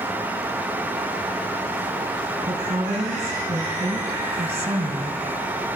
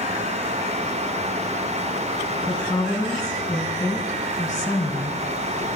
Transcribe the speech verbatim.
The colors were built for summer.